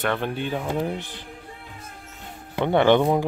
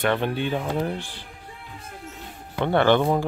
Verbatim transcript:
seventy dollars? Wasn't that other one